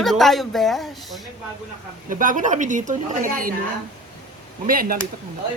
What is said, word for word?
Ano tayo, Besh? Nagbago na kami. Nagbago na kami dito. Yung mga nag-iinom. Mamaya na dito.